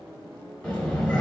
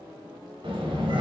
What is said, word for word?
(no speech)